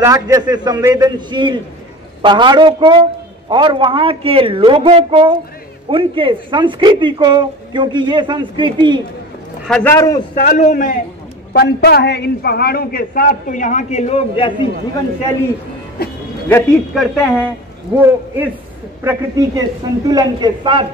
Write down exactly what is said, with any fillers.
लद्दाख जैसे संवेदनशील पहाड़ों को और वहाँ के लोगों को, उनके संस्कृति को, क्योंकि ये संस्कृति हजारों सालों में पनपा है इन पहाड़ों के साथ, तो यहाँ के लोग जैसी जीवन शैली व्यतीत करते हैं वो इस प्रकृति के संतुलन के साथ